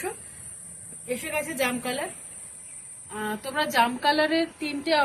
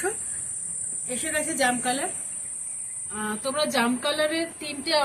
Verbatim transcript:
এসে গেছে জাম কালার। তোমরা জাম কালারের তিনটে